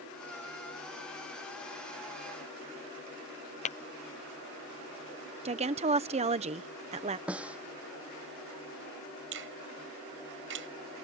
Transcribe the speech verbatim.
Gigantosteology at left.